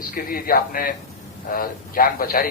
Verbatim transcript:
इसके लिए यदि आपने जान बचाई